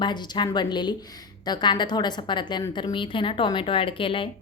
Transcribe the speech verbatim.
भाजी छान बनलेली. तर कांदा थोडासा परतल्यानंतर मी इथे ना टोमॅटो ॲड केला आहे